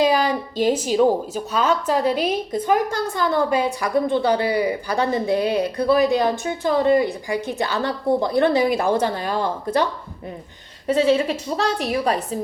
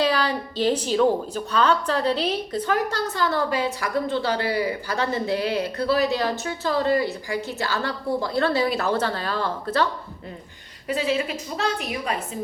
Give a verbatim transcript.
대한 예시로 이제 과학자들이 그 설탕 산업의 자금 조달을 받았는데 그거에 대한 출처를 이제 밝히지 않았고 막 이런 내용이 나오잖아요. 그죠? 음. 그래서 이제 이렇게 두 가지 이유가 있습니다.